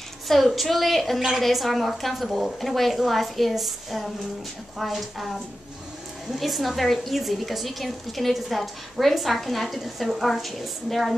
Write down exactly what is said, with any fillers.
So truly uh, nowadays are more comfortable. In a way, life is um, quite. Um, it's not very easy because you can you can notice that rooms are connected through arches. There are